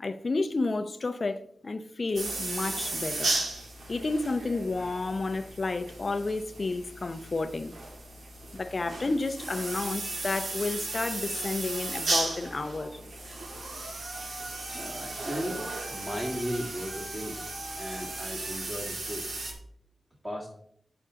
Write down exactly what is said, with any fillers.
I finished most of it and feel much better. Eating something warm on a flight always feels comforting. The captain just announced that we'll start descending in about an hour. Uh, actually, mine will go the same, and I enjoy the food. The past